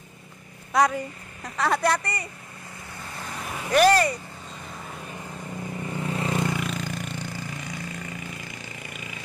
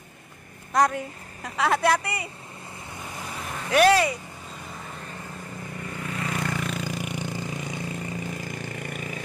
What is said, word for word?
Lari. Hati-hati. Hei.